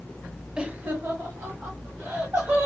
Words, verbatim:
(no speech)